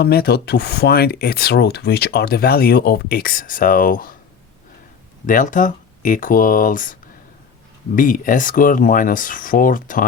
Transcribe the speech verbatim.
method to find its root, which are the value of x. So delta equals b squared minus four times